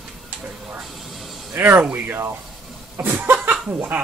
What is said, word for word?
There you are. There we go. Wow.